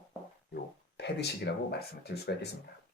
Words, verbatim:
요 패드식이라고 말씀을 드릴 수가 있겠습니다.